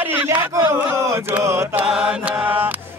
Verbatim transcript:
ल्याएको जोतना